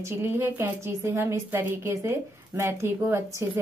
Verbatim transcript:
कैंची ली है, कैंची से हम इस तरीके से मेथी को अच्छे से